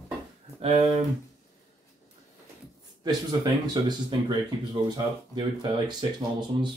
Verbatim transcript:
Um, this was the thing. So this is the thing gravekeepers have always had. They would play like six normal summons